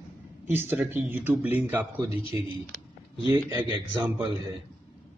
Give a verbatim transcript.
इस तरह की यूट्यूब लिंक आपको दिखेगी। ये एक एग्जाम्पल है।